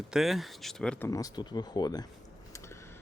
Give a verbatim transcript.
Те, четверта у нас тут виходить.